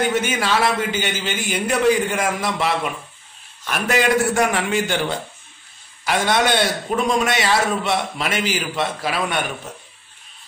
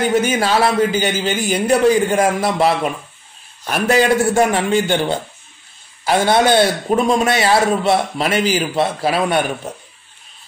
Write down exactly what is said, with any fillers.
அதிபதி நாலாம் வீட்டுக்கு அதிபதி எங்கே போய் இருக்கிறாருன்னு தான் பார்க்கணும். அந்த இடத்துக்கு தான் நன்மை தருவார். அதனால் குடும்பம்னா யார் இருப்பா? மனைவி இருப்பா, கணவனார் இருப்பார்.